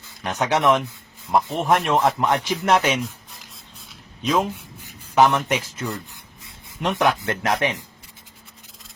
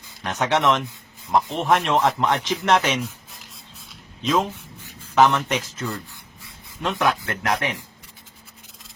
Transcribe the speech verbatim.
Nasa ganon, makuha nyo at ma-achieve natin yung tamang texture ng track bed natin.